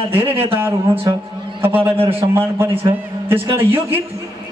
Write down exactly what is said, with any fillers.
धेरै नेताहरू हुनुहुन्छ, तपाईलाई मेरो सम्मान पनि छ। त्यसकारण यो गीत